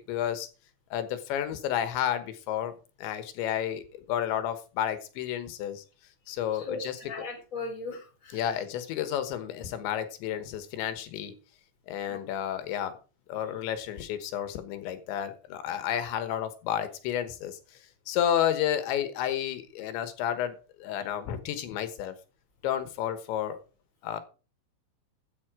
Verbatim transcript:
because uh, the friends that I had before, actually, I got a lot of bad experiences. So So just because, sad for you. yeah, it's just because of some some bad experiences financially, and uh, yeah, or relationships or something like that. I, I had a lot of bad experiences. So ju- I I you know started uh, you know teaching myself, don't fall for uh,